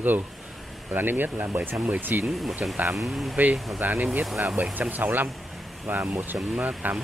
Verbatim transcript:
Rồi, giá niêm yết là bảy trăm mười chín, một chấm tám V, giá niêm yết là bảy trăm sáu mươi lăm và một chấm tám